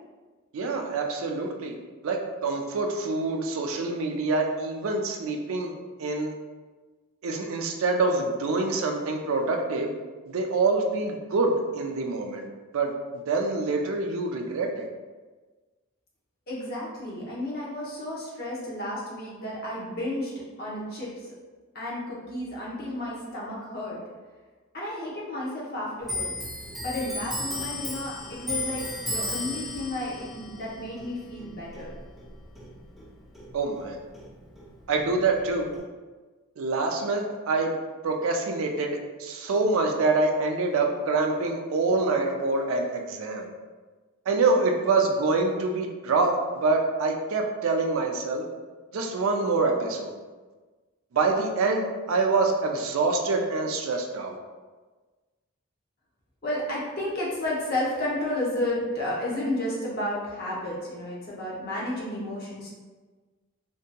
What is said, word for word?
Yeah, absolutely. Like comfort food, social media, even sleeping in is instead of doing something productive, they all feel good in the moment, but then later you regret it. Oh man, I do that too. Last month I procrastinated so much that I ended up cramping all night for an exam. I know it was going to be rough, but I kept telling myself just one more episode. By the end, I was exhausted and stressed out.